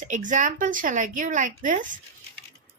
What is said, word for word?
Example shall I give like this?